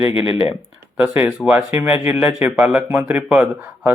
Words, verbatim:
गेलेले आहे. तसेच वाशिम या जिल्ह्याचे पालकमंत्री पद